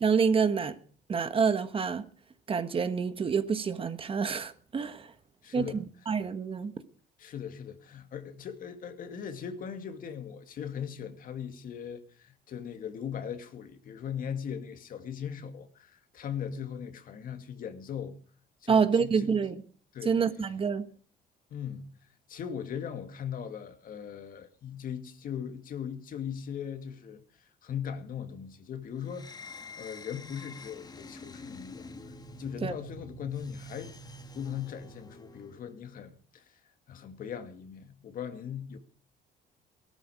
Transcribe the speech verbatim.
让另一个男男二的话，感觉女主又不喜欢他，又是的，挺坏的那种。是的，是的，而就而而而而且，其实关于这部电影，我其实很喜欢它的一些就那个留白的处理，比如说你还记得那个小提琴手，他们在最后那个船上去演奏，就哦，对就就对对，就对，那三个。嗯，其实我觉得让我看到了，呃，一就就就就一些就是很感动的东西，就比如说，呃，人不是只有一个求生的欲望，就人到对最后的关头，你还有可能展现出，比如说你很很不一样的一面。我不知道您有